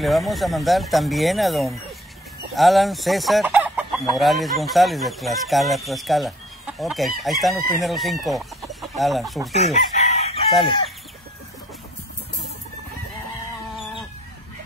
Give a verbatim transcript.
Le vamos a mandar también a don Alan César Morales González de Tlaxcala, Tlaxcala. Ok, ahí están los primeros cinco, Alan, surtidos. Sale.